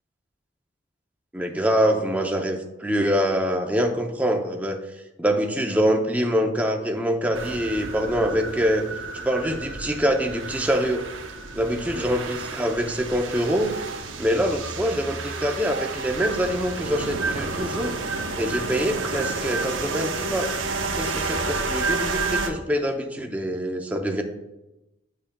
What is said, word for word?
Mais grave, moi, j'arrive plus à rien comprendre. Ben, d'habitude, je remplis mon caddie, mon caddie, pardon, avec, euh, je parle juste du petit caddie, du petit chariot. D'habitude, je remplis ça avec cinquante euros. Mais là, l'autre fois, j'ai rempli le caddie avec les mêmes aliments que j'achète tou- toujours. Et j'ai payé presque quatre-vingts dollars. Donc, c'était presque le double du prix que je paye d'habitude. Et ça devient